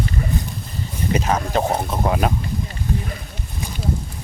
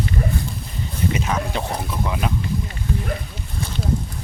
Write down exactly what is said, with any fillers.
ไปถามเจ้าของเขาก่อนเนาะ